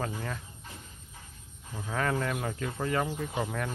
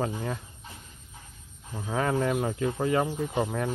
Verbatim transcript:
mình nha. Hỏi anh em nào chưa có giống cái comment